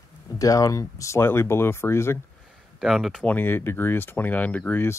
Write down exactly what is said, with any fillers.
down slightly below freezing, down to twenty-eight degrees, twenty-nine degrees.